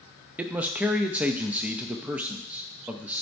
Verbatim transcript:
It must carry its agency to the persons of the